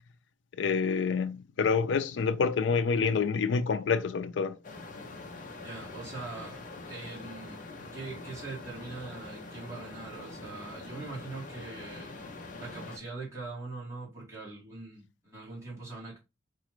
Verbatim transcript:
Eh, pero es un deporte muy, muy lindo y muy, y muy completo sobre todo. Ya, o sea, en- ¿qué, qué se determina quién va a ganar? O sea, yo me imagino que la capacidad de cada uno, ¿no? Porque algún, en algún tiempo se van a